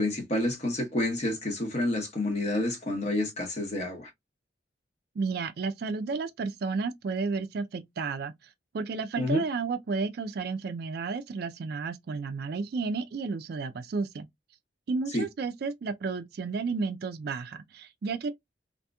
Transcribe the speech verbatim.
Principales consecuencias que sufran las comunidades cuando hay escasez de agua. Mira, la salud de las personas puede verse afectada porque la falta Ujú. de agua puede causar enfermedades relacionadas con la mala higiene y el uso de agua sucia. Y muchas Sí, veces la producción de alimentos baja, ya que